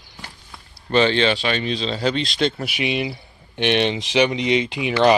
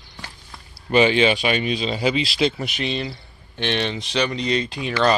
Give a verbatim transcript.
But yes, I'm using a heavy stick machine and seventy eighteen rod.